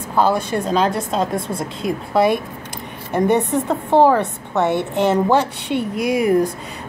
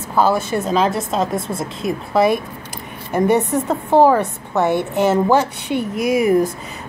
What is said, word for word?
polishes, and I just thought this was a cute plate. And this is the florist plate, and what she used